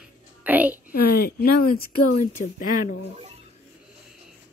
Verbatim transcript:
Alright. Alright, now let's go into battle.